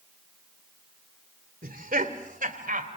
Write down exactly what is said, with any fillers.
(no speech)